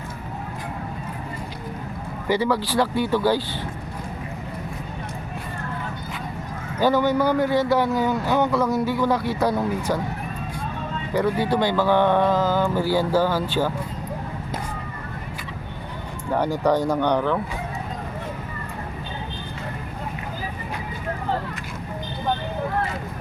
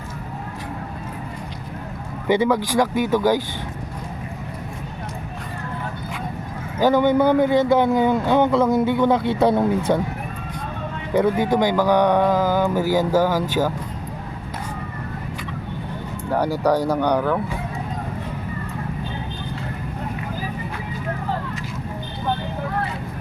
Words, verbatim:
Pwede mag-snack dito guys. Ano, may mga meriendahan ngayon. Ewan ko lang, hindi ko nakita nung minsan. Pero dito may mga meriendahan siya. Naano tayo ng araw.